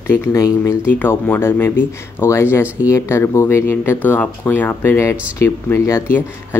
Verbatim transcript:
नहीं मिलती top model में भी। और गाइस जैसे ये टर्बो वेरिएंट है तो आपको यहाँ पे रेड स्ट्रिप मिल जाती है।